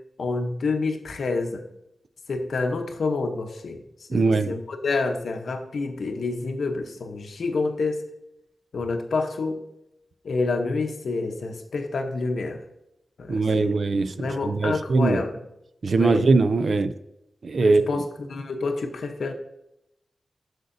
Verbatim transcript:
en deux mille treize. C'est un autre monde, mon cher. C'est Ouais. c'est moderne, c'est rapide, et les immeubles sont gigantesques, et on a de partout. Et la nuit, c'est c'est un spectacle de lumière. Euh, Ouais, C'est ouais, vraiment j'imagine, incroyable. j'imagine, Oui. hein, ouais. Oui, je Et pense que toi, tu préfères